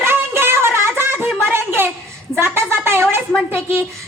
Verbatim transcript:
रहेंगे और आजाद ही मरेंगे. जाता जाता एवढेच म्हणते की